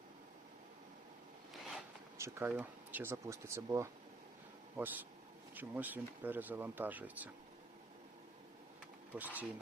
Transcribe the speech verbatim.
Чекаю, чи запуститься, бо ось чомусь він перезавантажується постійно.